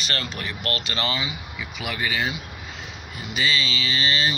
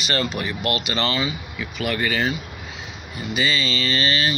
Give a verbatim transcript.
Simple. You bolt it on, you plug it in, and then